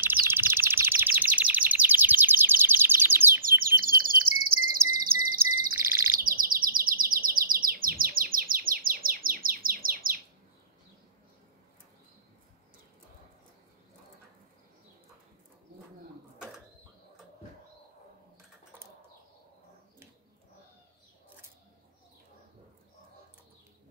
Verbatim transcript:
(no speech)